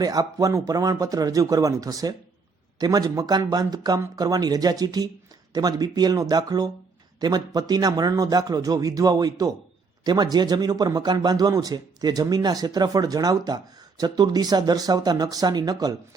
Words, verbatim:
આપવાનું પ્રમાણપત્ર રજૂ કરવાનું થશે, તેમજ મકાન બાંધકામ કરવાની રજા ચીઠ્ઠી, તેમજ બીપીએલનો દાખલો, તેમજ પતિના મરણનો દાખલો જો વિધવા હોય તો, તેમજ જે જમીન ઉપર મકાન બાંધવાનું છે તે જમીનના ક્ષેત્રફળ જણાવતા ચતુર્દિશા દર્શાવતા નકશાની નકલ